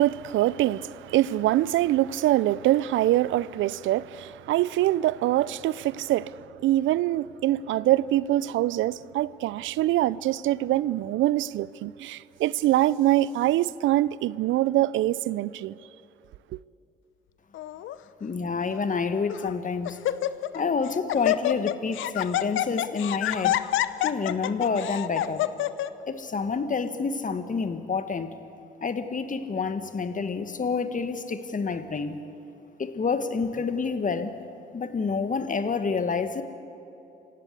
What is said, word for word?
With curtains, if one side looks a little higher or twisted, I feel the urge to fix it. Even in other people's houses, I casually adjust it when no one is looking. It's like my eyes can't ignore the asymmetry. Yeah, even I do it sometimes. I also quietly repeat sentences in my head to remember them better. If someone tells me something important, I repeat it once mentally so it really sticks in my brain. It works incredibly well, but no one ever realizes